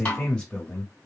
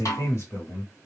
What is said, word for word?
famous building